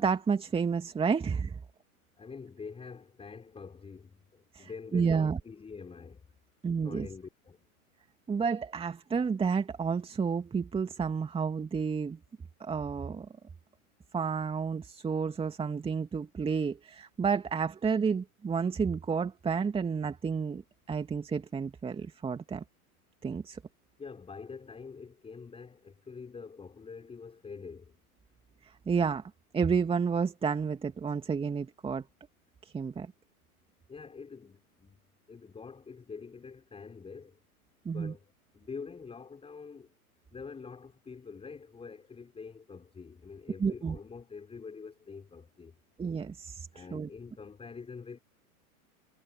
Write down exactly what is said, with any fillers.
that much famous, right? I mean, they have banned PUBG, then they Yeah. brought B G M I Mm, for yes. India. But after that also people somehow they uh, found source or something to play, but after it once it got banned and nothing, I think so it went well for them, think so. Yeah, by the time it came back, actually the popularity was faded. Yeah, everyone was done with it once again it got came back. Yeah, it it got its dedicated fan base, Hmm. but during lockdown, there were a lot of people, right, who were actually playing PUBG. I mean, every almost everybody was playing PUBG, Yes, and true. in comparison with